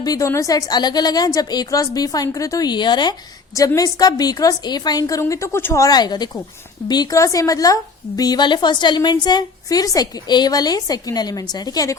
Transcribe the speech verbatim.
B दोनों sets अलग अलग हैं। जब ए क्रॉस बी फाइंड करूं तो ये आ रहा है, जब मैं इसका बी क्रॉस ए फाइंड करूंगी तो कुछ और आएगा। देखो बी क्रॉस ए मतलब बी वाले फर्स्ट एलिमेंट्स हैं, फिर ए वाले सेकंड एलिमेंट्स हैं, ठीक है। देखो